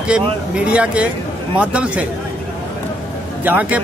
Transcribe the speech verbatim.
के मीडिया के माध्यम से जहाँ के